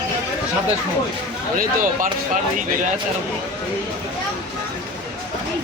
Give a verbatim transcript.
সাতাশ মন ওই তো পার পার এই গেড়ে আছে